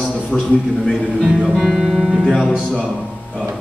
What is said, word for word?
The first weekend they made it to the, uh, the Dallas uh, uh,